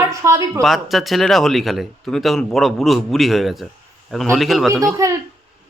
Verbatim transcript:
বাচ্চা ছেলেরা হোলি খেলে, তুমি তো এখন বড় বুড়ো বুড়ি হয়ে গেছো, এখন হোলি খেলবা তুমি?